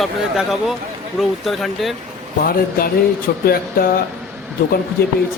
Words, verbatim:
আপনাদের দেখাবো পুরো উত্তরাখণ্ডের পাহাড়ের ধারে ছোট্ট একটা দোকান খুঁজে পেয়েছি।